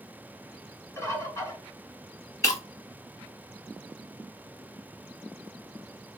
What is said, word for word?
(no speech)